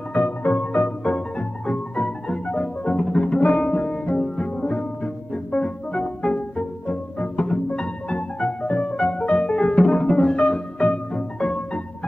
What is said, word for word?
(no speech)